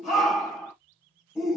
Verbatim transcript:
(no speech)